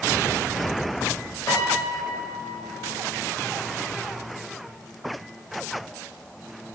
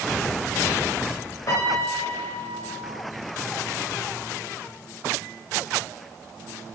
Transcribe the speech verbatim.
(no speech)